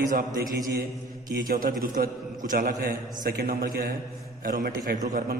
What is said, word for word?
आप देख लीजिए कि ये क्या होता है, विद्युत का कुचालक है। सेकेंड नंबर क्या है, एरोमेटिक हाइड्रोकार्बन